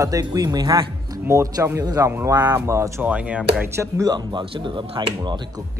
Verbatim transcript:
tê quy mười hai, một trong những dòng loa mà cho anh em cái chất lượng và chất lượng âm thanh của nó thì cực kỳ